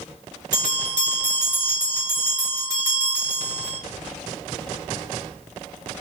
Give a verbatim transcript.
(no speech)